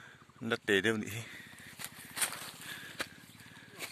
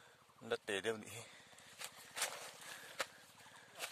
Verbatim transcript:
đất để đâu nhỉ?